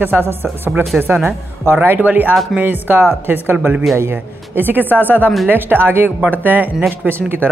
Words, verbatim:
के साथ साथ सब्लक्सेशन है और राइट वाली आँख में इसका थेस्कल बल्बी आई है। इसी के साथ साथ हम नेक्स्ट आगे बढ़ते हैं नेक्स्ट पेशेंट की तरफ।